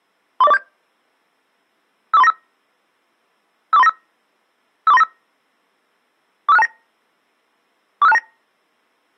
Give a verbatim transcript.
(no speech)